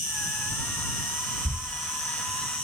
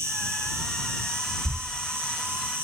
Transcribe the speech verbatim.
(no speech)